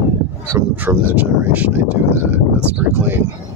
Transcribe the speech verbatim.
from from that generation. They do that. That's pretty clean.